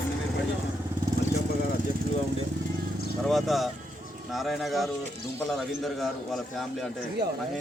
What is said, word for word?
మచ్చమ్మ గారు అధ్యక్షులుగా ఉండే తర్వాత నారాయణ గారు, దుంపల రవీందర్ గారు, వాళ్ళ ఫ్యామిలీ అంటే